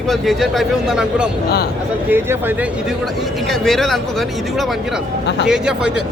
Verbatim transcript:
KGF type ఉందని అనుకున్నాం. అసలు కేజీఎఫ్ అయితే ఇది కూడా ఇంకా వేరేది అనుకో కానీ ఇది కూడా పనికిరాదు. కేజీఎఫ్ అయితే